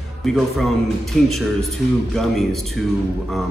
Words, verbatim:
We go from tinctures to gummies to um,